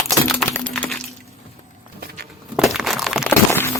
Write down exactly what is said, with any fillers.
(no speech)